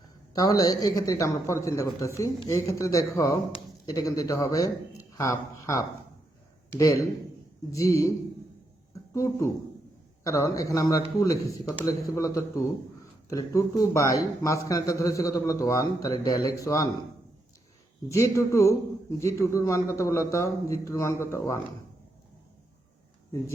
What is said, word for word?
তাহলে এই ক্ষেত্রে এটা আমরা পরে চিন্তা করতেছি। এই ক্ষেত্রে দেখো এটা কিন্তু এটা হবে হাফ হাফ ডেল জি টু টু, কারণ এখানে আমরা টু লিখেছি, কত লিখেছি বলো তো টু, তাহলে টু টু বাই মাঝখানেটা ধরেছি কত বলো তো ওয়ান, তাহলে ডেল এক্স ওয়ান জি টু টু, জি টু টুর মান কত বলো তো, জি টুর মান কত ওয়ান।